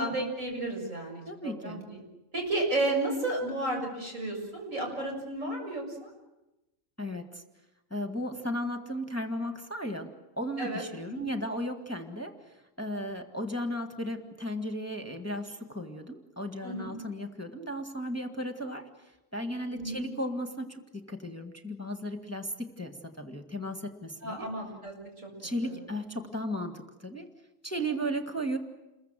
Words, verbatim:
da ekleyebiliriz yani, hiç Tabii ki. problem değil. Peki, eee, nasıl buharda pişiriyorsun? Bir aparatın var mı yoksa? Evet. Eee, bu sana anlattığım Thermomix var ya, onunla Evet. pişiriyorum ya da o yokken de, eee, ocağın altı böyle tencereye, eee, biraz su koyuyordum. Hı Ocağın hı. altını yakıyordum. Daha sonra bir aparatı var. Ben Hı genelde hı. çelik olmasına çok dikkat ediyorum. Çünkü bazıları plastik de satabiliyor, temas etmesin A, diye. aman plastik çok kötü, Çelik, evet. eee, çok daha mantıklı tabii. Çeliği böyle koyup